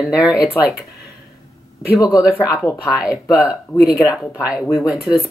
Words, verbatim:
in there. It's like, people go there for apple pie, but we didn't get apple pie. We went to this